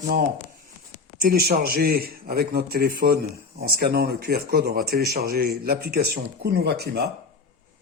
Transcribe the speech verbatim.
Maintenant, télécharger avec notre téléphone, en scannant le Q R code, on va télécharger l'application Coolnova Climat.